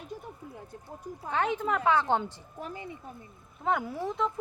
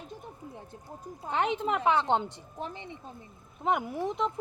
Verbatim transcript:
এই যে তো ফুলে আছে প্রচুর পা। এই তোমার পা কমছে। কমেনি কমেনি। তোমার মুখ তো